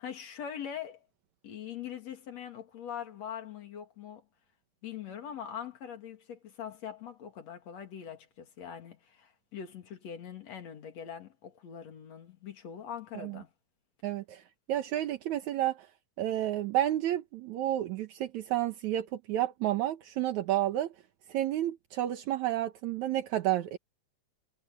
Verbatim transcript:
Ha şöyle, İngilizce istemeyen okullar var mı yok mu bilmiyorum ama Ankara'da yüksek lisans yapmak o kadar kolay değil açıkçası. Yani biliyorsun Türkiye'nin en önde gelen okullarının birçoğu Evet. Ankara'da. Evet. Ya şöyle ki mesela e, bence bu yüksek lisansı yapıp yapmamak şuna da bağlı. Senin çalışma hayatında ne kadar